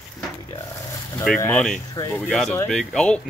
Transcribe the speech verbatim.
We got big money. What we got is like. big. Oh.